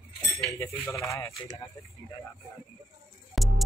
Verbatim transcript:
ऐसे जैसे भी बगल लगाए ऐसे ही लगाकर सीधा यहाँ पे लगा देंगे।